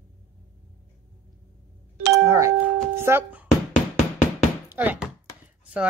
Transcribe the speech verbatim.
All right, so, okay. So